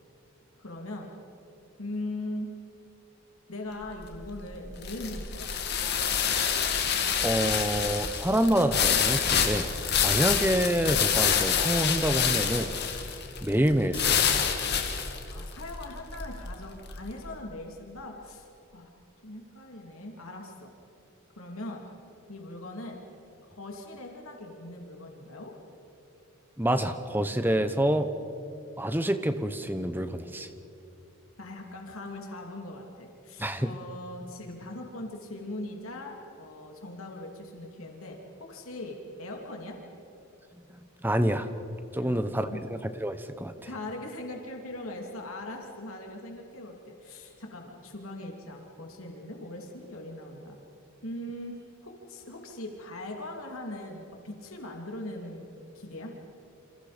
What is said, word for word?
그러면 음 내가 이 물건을 매일 어, 사람마다 다르긴 할 텐데, 만약에 너가 이걸 사용한다고 하면은 매일매일 써. 아, 사용을 한다는 가정 안에서는 매일 쓴다? 아, 좀 헷갈리네. 알았어. 그러면 이 물건은 거실에 흔하게 있는 물건인가요? 맞아. 거실에서 아주 쉽게 볼 수 있는 물건이지. 나 약간 감을 잡은 것 같아. 어, 지금 다섯 번째 질문이자 어, 정답을 외칠 수 있는 기회인데 혹시 에어컨이야? 아니야. 조금 더 다르게 생각할 필요가 있을 것 같아. 다르게 생각할 필요가 있어. 알았어. 다르게 생각해 볼게. 잠깐만. 주방에 있지 않고 거실에는 오래 쓰니 열이 나온다. 음, 혹시, 혹시 발광을 하는 빛을 만들어내는 기계야?